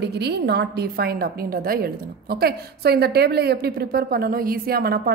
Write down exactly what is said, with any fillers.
degree not defined அப்படின்றத எழுதணும். Okay, so இந்த டேபிளை எப்படி ப்ரிப்பேர் பண்ணணும், ஈஸியாக மனப்பாடம்